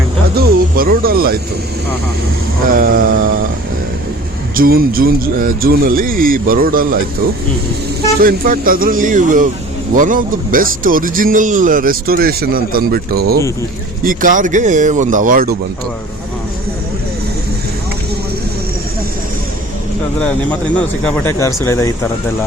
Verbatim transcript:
ಅದು ಬರೋಡಲ್ಲಿ ಆಯಿತು. June June ಜೂನಲ್ಲಿ ಬರೋಡಲ್ಲಿ ಆಯಿತು. ಸೊ ಇನ್ಫ್ಯಾಕ್ಟ್ ಅದರಲ್ಲಿ one of the best original restoration ಅಂತ ಅಂದ್ಬಿಟ್ಟು ಈ ಕಾರ್ಗೆ ಒಂದು ಅವಾರ್ಡು ಬಂತು. ಅಂದ್ರೆ ನಿಮ್ಮ ಹತ್ರ ಇನ್ನೂ ಸಿಕ್ಕಾಪಟ್ಟೆ ಕಾರ್ಸ್ಗಳಿದೆ ಈ ಥರದ್ದೆಲ್ಲ.